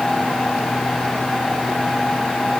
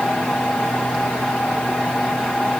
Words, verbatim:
(no speech)